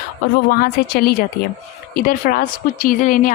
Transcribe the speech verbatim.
और वो वहाँ से चली जाती है। इधर फराज कुछ चीज़ें लेने